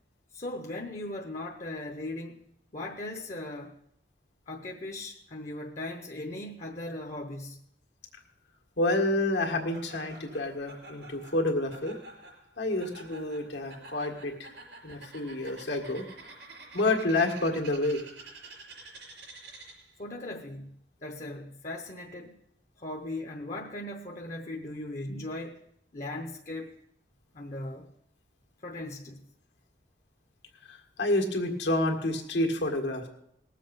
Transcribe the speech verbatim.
So when you are not uh, reading, what else uh, occupies and your times? Any other uh, hobbies? Well, I have been trying to get back into photography. I used to do it uh, quite a bit in a few years ago, but life got in the way. Photography. That's a fascinating hobby. And what kind of photography do you enjoy? Landscape and uh, protest. I used to be drawn to street photograph.